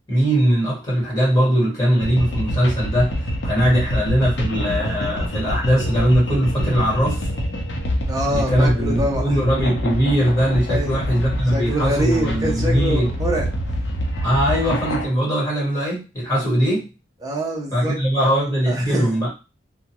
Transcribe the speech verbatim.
مين من اكتر الحاجات برضو اللي كان غريبه في المسلسل ده كان قاعد يحرق لنا في ال- في الاحداث اللي عملنا كله، فاكر العراف اللي اه كانوا فاكره بيقولوا طبعا. الراجل الكبير ده اللي شكله ايوه، وحش ده كانوا شكله بيلحسوا غريب، كان شكله ايديه. مرعب. آه ايوه فاكر، كان بيقعدوا اول حاجه يعملوا ايه؟ يلحسوا ايديه. اه بعد بالظبط. كده بقى هو يفضل يحكي لهم بقى.